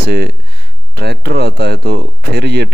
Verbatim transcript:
से ट्रैक्टर आता है तो फिर ये